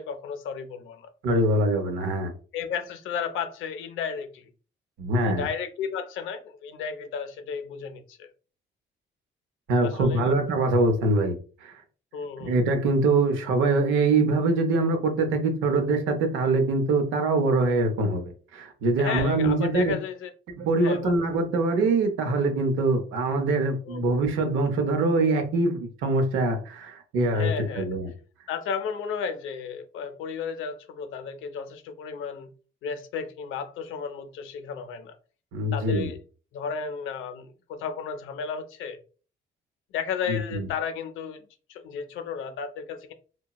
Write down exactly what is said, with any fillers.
কখনো সরি বলব না। সরি বলা যাবে না। হ্যাঁ। এই মেসেজটা তারা পাচ্ছে ইনডাইরেক্টলি। হ্যাঁ। ডাইরেক্টলি পাচ্ছে না কিন্তু ইনডাইরেক্টলি তারা সেটাই বুঝে নিচ্ছে। হ্যাঁ, খুব আসলে ভালো একটা কথা বলছেন ভাই। হুম, হুম। এটা কিন্তু সবাই এইভাবে যদি আমরা করতে থাকি ছোটদের সাথে তাহলে কিন্তু তারাও বড় হয়ে এরকম হবে। যদি হ্যাঁ, আমরা আবার নিজেদের দেখা যায় যে হ্যাঁ, পরিবর্তন বলুন। না করতে পারি তাহলে কিন্তু আমাদের হুম। ভবিষ্যৎ বংশধরও ওই একই সমস্যা ইয়া হ্যাঁ, হইতে হ্যাঁ। থাকবে। আচ্ছা আমার মনে হয় যে প পরিবারে যারা ছোট তাদেরকে যথেষ্ট পরিমাণ রেসপেক্ট কিংবা আত্মসম্মান বোধটা শেখানো হয় না। উম জি। তাদের ধরেন আম কোথাও কোনো ঝামেলা হচ্ছে, দেখা যায় হুম, যে হুম। তারা কিন্তু ছ যে ছোটরা তাদের কাছে কি